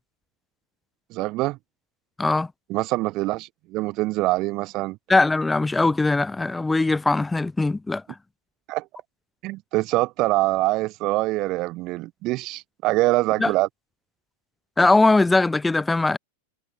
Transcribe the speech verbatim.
زردة. اه. مثلا ما تقلعش قدامه وتنزل عليه مثلا. لا لا لا، مش قوي كده، لا ابويا يجي يرفعنا احنا الاتنين، لا. تتشطر على العيل الصغير يا ابن الدش، حاجة لازعك لا بالقلب. لا، هو زغده كده فاهم.